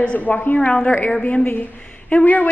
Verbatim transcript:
Walking around our Airbnb, and we are